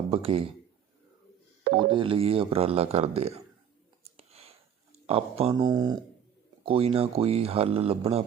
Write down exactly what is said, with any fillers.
ਲੱਭ ਕੇ ਉਹਦੇ ਲਈ ਇਹ ਉਪਰਾਲਾ ਕਰਦੇ ਆ। ਆਪਾਂ ਨੂੰ ਕੋਈ ਨਾ ਕੋਈ ਹੱਲ ਲੱਭਣਾ